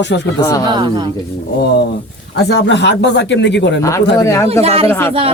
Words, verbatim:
বসবাস করতেছেন। ও আচ্ছা, আপনার হাট বাজার কেমনে কি করেন?